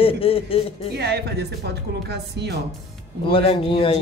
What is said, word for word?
E aí, Fadia, você pode colocar assim, ó. O moranguinho aí.